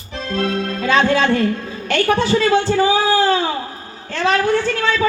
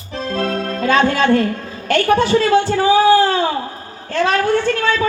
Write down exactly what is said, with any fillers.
রাধে রাধে। এই কথা শুনে বলছেন ও এবার বুঝেছি নিমাই।